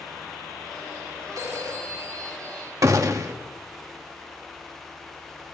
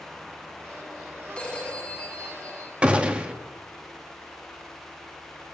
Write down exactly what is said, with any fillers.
(no speech)